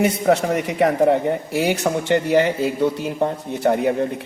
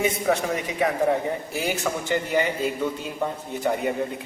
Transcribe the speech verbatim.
इस प्रश्न में देखिए क्या अंतर आ गया है। एक समुच्चय दिया है एक दो तीन पांच, ये चार ही अवयव लिखे।